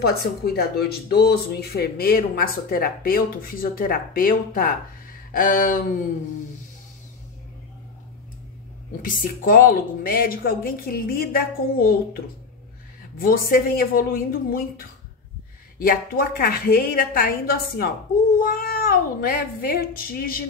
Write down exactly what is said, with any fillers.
Pode ser um cuidador de idoso, um enfermeiro, um massoterapeuta, um fisioterapeuta, um, um psicólogo, um médico, alguém que lida com o outro. Você vem evoluindo muito. E a tua carreira tá indo assim, ó, uau, né? Vertigem.